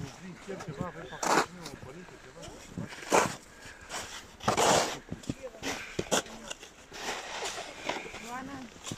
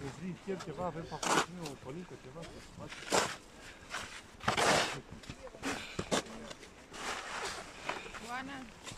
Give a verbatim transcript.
Vin chiar ceva, avem pe acolo și o pălincă, ceva. Ioana.